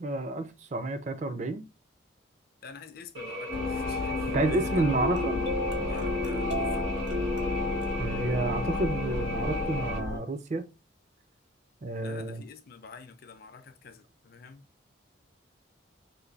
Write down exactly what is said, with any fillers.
آه، ألف وتسعمية وتلاتة وأربعين. لا انا عايز اسم المعركة. أنت عايز اسم المعركة؟ اه ابدأ اشوف. هي أعتقد معركته مع روسيا. لا ده آه، في اسم بعينه كده، معركة كذا، فاهم؟